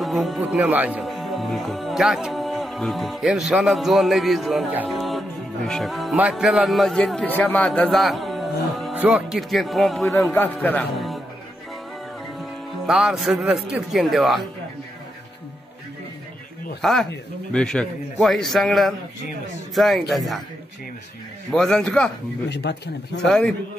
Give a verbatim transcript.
गुमपुत नमाज क्या यम सोन जोन नबी जोन क्या महफिलन मस्जिद पे शमा दजान शोख कित कन पोपुरन कथ करा तार सदरस कित कन दिवान हाँ बेशक कोई संगड़न संग दजान बोझन चुका सारी